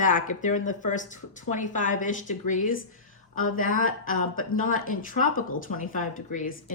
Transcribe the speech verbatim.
back if they're in the first twenty-five-ish degrees of that, uh, but not in tropical twenty-five degrees.